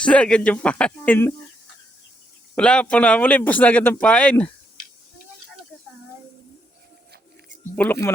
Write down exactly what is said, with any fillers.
na agad yung pain. Wala pa na muli, pus na agad ang pain. Bulok mo